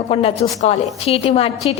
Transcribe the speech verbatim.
కొండ చూసుకోవాలి. చీటి మా చీటి